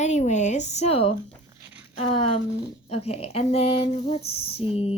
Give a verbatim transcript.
Anyways, so, um, okay, and then let's see.